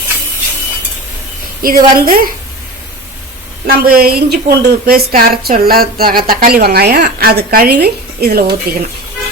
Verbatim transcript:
இது வந்து நம்ம இஞ்சி பூண்டு பேஸ்ட் அரைச்சோம்ல தக்காளி வெங்காயம், அது கழுவி இதில் ஊற்றிக்கணும்.